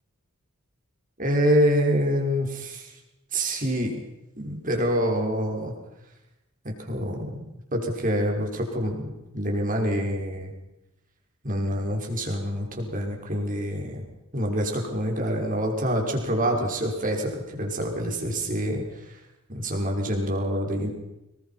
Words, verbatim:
Eh, sì, però ecco, il fatto è che purtroppo le mie mani non, non funzionano molto bene, quindi non riesco a comunicare. Una volta ci ho provato e si è offesa perché pensavo che le stessi, insomma, dicendo degli